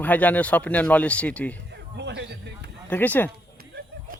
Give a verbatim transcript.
ভাইজানের স্বপ্নের knowledge city দেখেছেন।